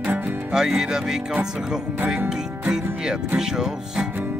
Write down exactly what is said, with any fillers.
Jeder Weg aus nach oben beginnt in Erdgeschoss.